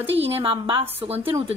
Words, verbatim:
proteine ma basso contenuto